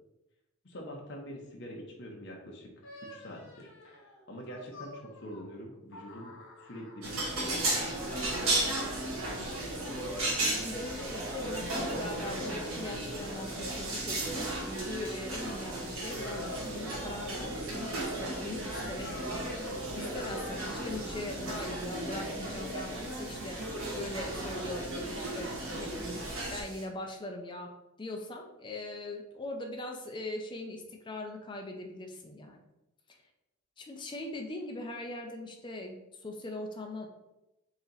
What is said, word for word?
Bu sabahtan beri sigara içmiyorum yaklaşık üç saattir. Ama gerçekten çok zorlanıyorum. Vücudum sürekli bir yorgunluk hissediyor. Ben yine başlarım ya diyorsan eee, orada biraz eee, şeyin istikrarını kaybedebilirsin yani. Şimdi şey dediğin gibi her yerden işte sosyal ortamdan